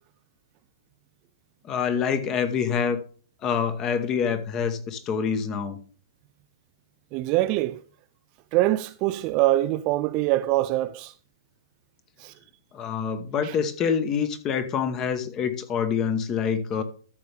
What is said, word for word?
Uh, like every have uh, every app has stories now. Exactly. Trends push uh, uniformity across apps. Uh, but still each platform has its audience. Like uh,